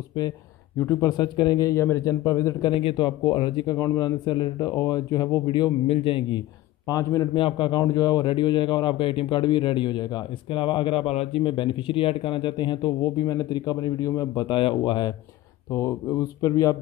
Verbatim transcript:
उस पर यूट्यूब पर सर्च करेंगे या मेरे चैनल पर विजिट करेंगे तो आपको एलर्जी का अकाउंट बनाने से रिलेटेड और जो है वो वीडियो मिल जाएंगी। पाँच मिनट में आपका अकाउंट जो है वो रेडी हो जाएगा और आपका एटीएम कार्ड भी रेडी हो जाएगा। इसके अलावा अगर आप एलर्जी में बेनिफिशियरी ऐड करना चाहते हैं तो वो भी मैंने तरीका अपनी वीडियो में बताया हुआ है, तो उस पर भी आप